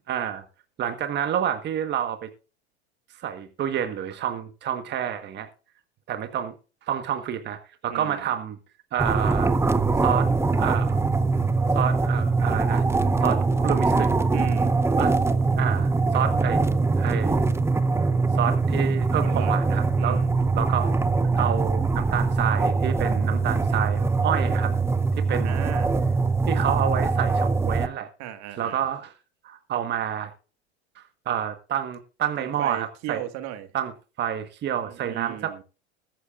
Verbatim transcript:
อ่าหลังจากนั้นระหว่างที่เราเอาไปใส่ตู้เย็นหรือช่องช่องแช่อย่างเงี้ยแต่ไม่ต้องต้องช่องฟรีซนะแล้วก็มาทำเอ่อซอสเอ่อซอสเอ่ออะไรนะซอสลูมิสึอืมอ่าซอสไอไอซอสที่เพิ่มความหวานนะครับแล้วแล้วก็เอาน้ำตาลทรายที่เป็นน้ำตาลทรายอ้อยครับที่เป็นที่เขาเอาไว้ใส่ชาบูนั่นแหละแล้วก็เอามาเอ่อตั้งตั้งในหม้อครับเคี่ยวซะหน่อยตั้งไฟเคี่ยวใส่น้ำสัก